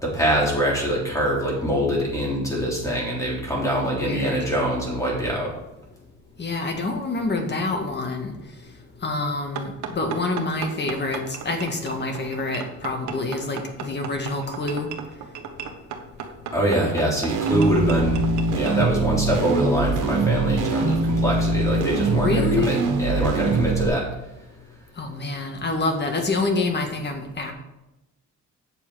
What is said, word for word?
the paths were actually like carved, like molded into this thing, and they would come down like Indiana Jones and wipe you out. Yeah, I don't remember that one. Um, but one of my favorites, I think still my favorite probably, is like the original Clue. Oh yeah, yeah, see, Clue would have been, yeah, that was one step over the line for my family in terms of complexity. Like, they just weren't really? going to commit, yeah, they weren't going to commit to that. Oh man, I love that. That's the only game I think I'm